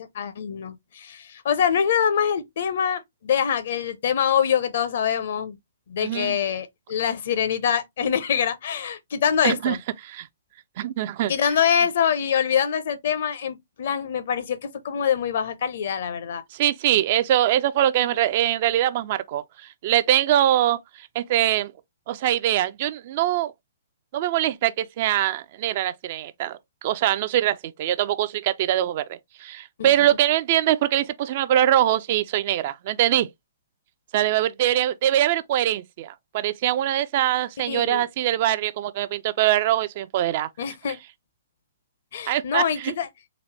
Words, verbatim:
Ay, no. O sea, no es nada más el tema de, ajá, que el tema obvio que todos sabemos, de Ujú. que la sirenita es negra. Quitando eso, quitando eso y olvidando ese tema, en plan, me pareció que fue como de muy baja calidad, la verdad. Sí, sí, eso, eso fue lo que en, re- en realidad más marcó. Le tengo, este, o sea, idea. Yo no, no me molesta que sea negra la sirenita. O sea, no soy racista. Yo tampoco soy catira de ojos verdes. Pero lo que no entiendo es por qué le se pusieron el pelo rojo si soy negra. No entendí. O sea, debe haber, debería, debería haber coherencia. Parecía una de esas señoras Sí. así del barrio, como que me pintó el pelo de rojo y soy empoderada. Ay, No, y quita,